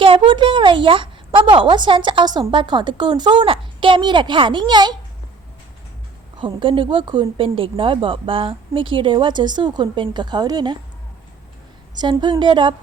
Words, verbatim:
แกพูดเรื่องอะไรยะมาบอกว่าฉันจะเอาสมบัติของตระกูลฟู่น่ะแกมีหลักฐานได้ไงผมก็นึกว่าคุณเป็นเด็กน้อยเบาบางไม่คิดเลยว่าจะสู้คนเป็นกับเขาด้วยนะฉันเพิ่งได้รับ